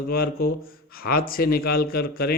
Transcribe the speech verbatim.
उम्मीदवार को हाथ से निकाल कर करें।